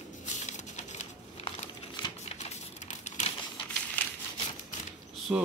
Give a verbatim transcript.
So